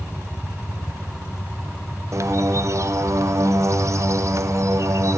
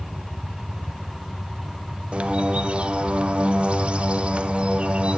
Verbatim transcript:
(no speech)